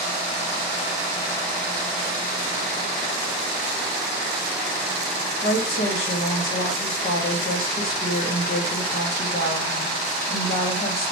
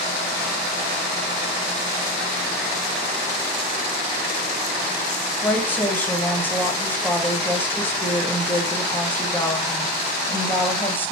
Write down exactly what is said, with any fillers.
Right so Sir Launcelot his father dressed his spear and rode to the castle Galahad, and Galahad